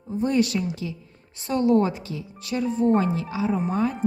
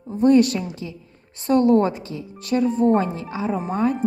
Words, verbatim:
Вишеньки солодкі, червоні, ароматні.